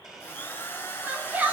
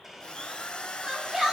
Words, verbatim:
(no speech)